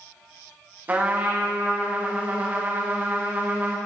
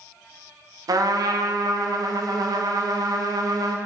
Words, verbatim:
(no speech)